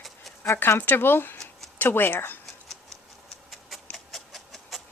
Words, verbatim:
are comfortable to wear.